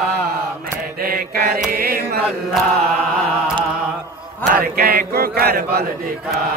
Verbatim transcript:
मैदे करीम अल्लाह हर के को करबल दिखा।